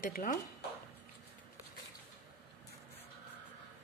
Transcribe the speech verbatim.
எடுத்துக்கலாம்.